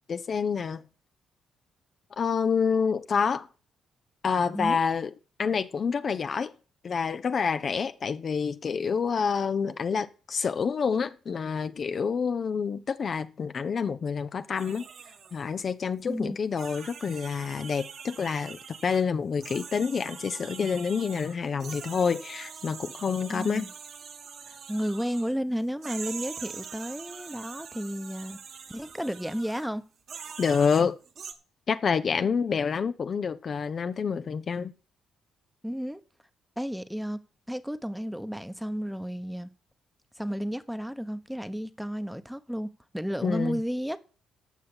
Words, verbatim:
Để xem nào. Ờm, có. Ờ, Ừm, và anh này cũng rất là giỏi và rất là rẻ, tại vì kiểu ờ, ảnh là xưởng luôn á, mà kiểu tức là ảnh là một người làm có tâm á. Và ảnh sẽ chăm chút những ừm, cái đồ rất là đẹp, tức là thật ra Linh là một người kỹ tính thì ảnh sẽ sửa cho Linh đến khi nào Linh hài lòng thì thôi, mà cũng không có mắc. ừm. Người quen của Linh hả? Nếu mà Linh giới thiệu tới đó thì, à, biết có được giảm giá hông? Được, chắc là giảm bèo lắm cũng được uh, năm tới mười phần trăm. Ừm hứm. Ê, vậy, ờ, hay cuối tuần An rủ bạn xong rồi, à, xong rồi Linh dắt qua đó được hông? Với lại đi coi nội thất luôn, định lượng ở Ừ. Muji á.